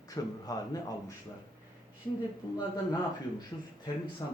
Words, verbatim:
kömür haline almışlar. Şimdi bunlarda ne yapıyormuşuz? Termik